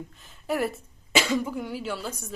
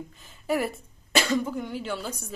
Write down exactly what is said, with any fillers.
Evet, bugün videomda sizlerle